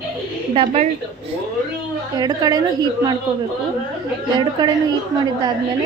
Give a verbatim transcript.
Double ಎರಡು ಕಡೆನೂ heat ಮಾಡ್ಕೋಬೇಕು. ಎರಡು ಕಡೆನೂ ಹೀಟ್ ಮಾಡಿದ್ದಾದಮೇಲೆ